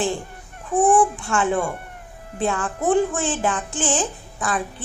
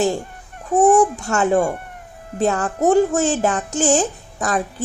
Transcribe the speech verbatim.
খুব ভালো, ব্যাকুল হয়ে ডাকলে তার